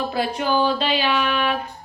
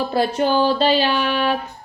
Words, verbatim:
प्रचोदयात्।